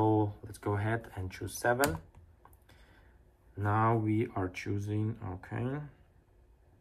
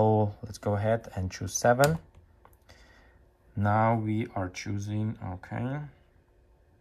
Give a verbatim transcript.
So let's go ahead and choose seven. Now we are choosing, okay.